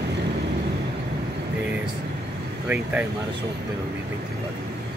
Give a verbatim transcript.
Es treinta de marzo de dos mil veinticuatro.